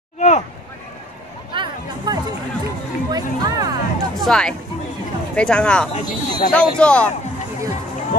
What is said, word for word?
帅，非常好，动作。